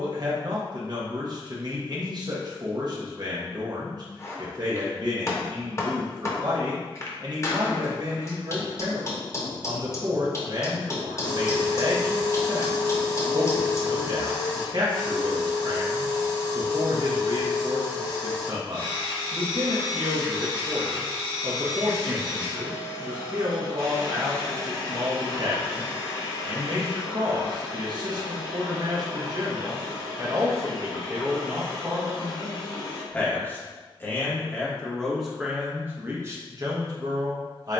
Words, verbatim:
had not the numbers to meet any such force as Van Dorn's if they had been in any mood for fighting, and he might have been in great peril. On the fourth, Van Dorn made a daggers attack, hoping, no doubt, to capture Rosecrans before his reinforcements could come up. Lieutenant Theodore Porter, of the fourth Infantry, was killed while out with a small detachment, and Major Cross, the Assistant Quartermaster General, had also been killed not far from Jonesboro Pass, and after Rosecrans reached Jonesboro, I